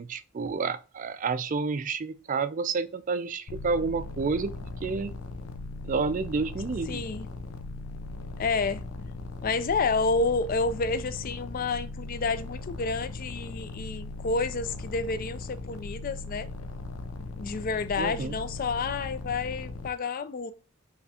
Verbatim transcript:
Tipo, a- a- achou injustificável, consegue tentar justificar alguma coisa, porque, olha, Deus me livre. Sim, é. Mas é, eu, eu vejo assim uma impunidade muito grande em, em coisas que deveriam ser punidas, né? De verdade, Uhum. não só, ai, vai pagar uma multa.